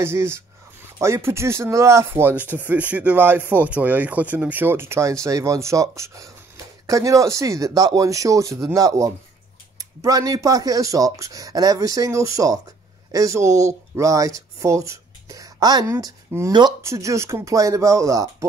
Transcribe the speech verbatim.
Are you producing the left ones to suit the right foot, or are you cutting them short to try and save on socks? Can you not see that that one's shorter than that one? Brand new packet of socks, and every single sock is all right foot. And not to just complain about that, but